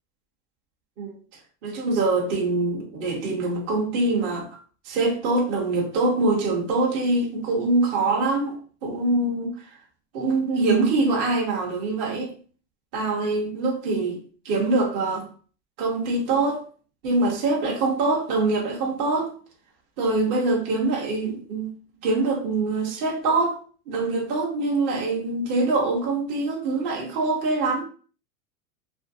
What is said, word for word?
Ừ. Nói chung giờ tìm để tìm được một công ty mà sếp tốt, đồng nghiệp tốt, môi trường tốt thì cũng khó lắm, cũng cũng hiếm khi có ai vào được như vậy. Tao thì lúc thì kiếm được ờ, công ty tốt nhưng mà sếp lại không tốt, đồng nghiệp lại không tốt. Rồi bây giờ kiếm lại kiếm được sếp tốt, đồng nghiệp tốt nhưng lại chế độ công ty các thứ lại không ok lắm.